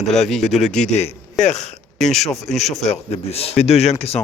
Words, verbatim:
de la vie, de le guider. Une, chauffe, une chauffeur de bus. Les deux jeunes qui sont